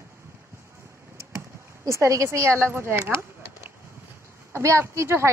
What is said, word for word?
इस तरीके से ये अलग हो जाएगा। अभी आपकी जो